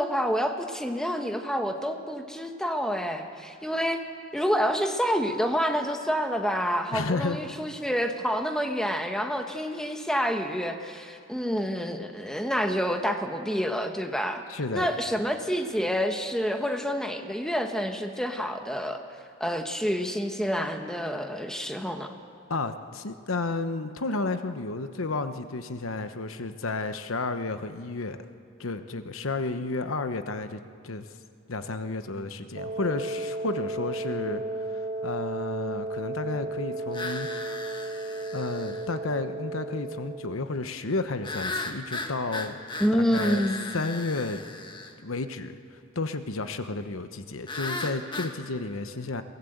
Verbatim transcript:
的话，我要不请教你的话，我都不知道哎。因为如果要是下雨的话，那就算了吧，好不容易出去跑那么远，然后天天下雨，嗯，那就大可不必了，对吧？是的。那什么季节是，或者说哪个月份是最好的，呃，去新西兰的时候呢？啊，其嗯，通常来说，旅游的最旺季对新西兰来说是在十二月和一月，这这个十二月、一月、二月，大概这这两三个月左右的时间，或者是或者说是，呃，可能大概可以从，呃，大概应该可以从九月或者十月开始算起，一直到大概嗯，三月为止，都是比较适合的旅游季节。就是在这个季节里面，新西兰。